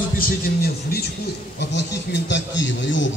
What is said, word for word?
Пишите мне в личку о плохих ментах Киева и области.